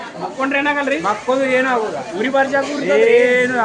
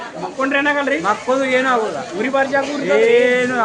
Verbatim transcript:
ಮಕ್ಕೊಂಡ್ರೆ ಏನಾಗಲ್ರಿ? ಮಕ್ಕೋದು ಏನೂ ಆಗೋಲ್ಲ. ಉರಿ ಬಾರ್ಜಾಗ ಏನು